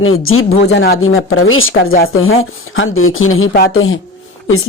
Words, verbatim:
जीव भोजन आदि में प्रवेश कर जाते हैं, हम देख ही नहीं पाते हैं।